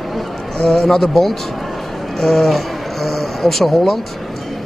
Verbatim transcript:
Uh, another bond, uh, uh, also Holland.